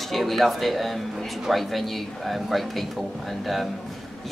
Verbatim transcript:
Yeah, we loved it. Um, it was a great venue, um, great people, and um,